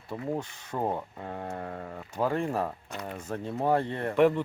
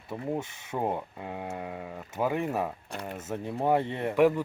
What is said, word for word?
Тому що е, тварина е, займає певну